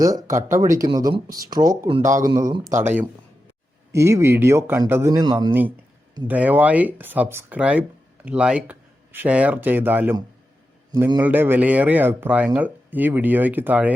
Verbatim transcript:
ഇത് കട്ട പിടിക്കുന്നതും സ്ട്രോക്ക് ഉണ്ടാകുന്നതും തടയും. ഈ വീഡിയോ കണ്ടതിന് നന്ദി. ദയവായി സബ്സ്ക്രൈബ്, ലൈക്ക്, ഷെയർ ചെയ്താലും നിങ്ങളുടെ വിലയേറിയ അഭിപ്രായങ്ങൾ ഈ വീഡിയോയ്ക്ക് താഴെ